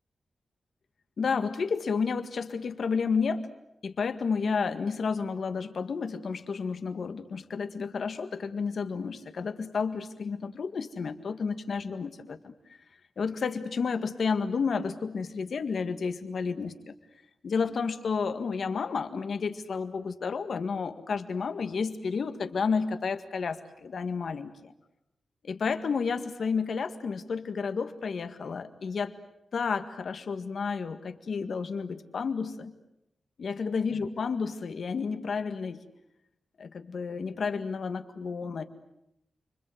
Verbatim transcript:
Да, вот видите, у меня вот сейчас таких проблем нет, и поэтому я не сразу могла даже подумать о том, что же нужно городу. Потому что когда тебе хорошо, ты как бы не задумываешься. А когда ты сталкиваешься с какими-то трудностями, то ты начинаешь думать об этом. И вот, кстати, почему я постоянно думаю о доступной среде для людей с инвалидностью. Дело в том, что, ну, я мама, у меня дети, слава богу, здоровы, но у каждой мамы есть период, когда она их катает в коляске, когда они маленькие. И поэтому я со своими колясками столько городов проехала, и я так хорошо знаю, какие должны быть пандусы. Я когда вижу пандусы, и они неправильной, э, как бы неправильного наклона